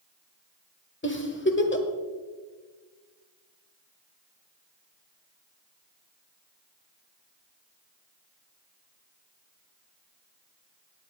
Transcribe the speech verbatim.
(no speech)